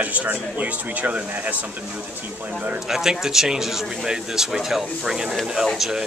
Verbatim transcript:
Guys are starting to get used to each other, and that has something to do with the team playing better. I think the changes we made this week helped, bringing in L J.